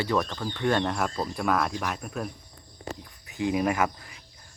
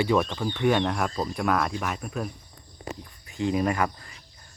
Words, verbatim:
ประโยชน์กับเพื่อนๆนะครับผมจะมาอธิบายเพื่อนๆอีกทีหนึ่งนะครับ